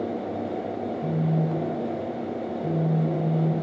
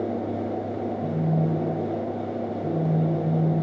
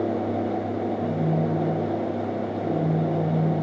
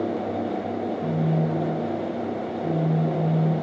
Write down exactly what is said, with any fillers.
(no speech)